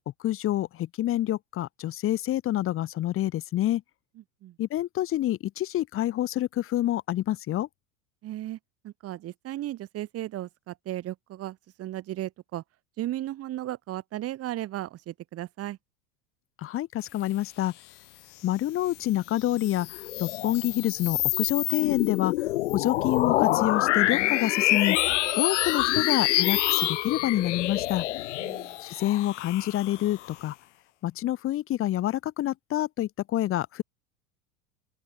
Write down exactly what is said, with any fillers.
屋上、壁面緑化、女性制度などがその例ですね。うんうん。イベント時に一時開放する工夫もありますよ。えー、なんか実際に女性制度を使って緑化が進んだ事例とか、住民の反応が変わった例があれば教えてください。はい、かしこまりました。丸の内中通りや六本木ヒルズの屋上庭園では補助金を活用して緑化が進み、多くの人がリラックスできる場になりました。自然を感じられるとか、街の雰囲気が柔らかくなったといった声が